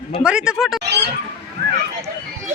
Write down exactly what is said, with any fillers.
बरं इथं फोटो